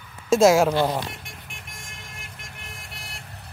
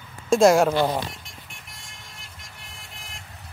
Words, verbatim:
দেখার বাবা।